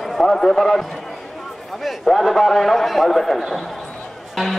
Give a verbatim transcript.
మన దేవరాజ్ రాజపారాయణం మొదలుపెట్టండి సార్.